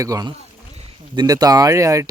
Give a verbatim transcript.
ാണ് ഇതിൻ്റെ താഴെയായിട്ട്